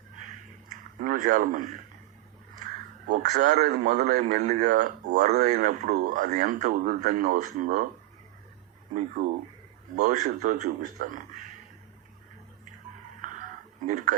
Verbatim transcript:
ఇందులో చాలామంది ఒకసారి అది మొదలై మెల్లిగా వరద అయినప్పుడు అది ఎంత ఉధృతంగా వస్తుందో మీకు భవిష్యత్తులో చూపిస్తాను. మీరు